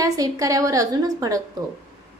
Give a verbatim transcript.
या शेतकऱ्यावर अजूनच भडकतो.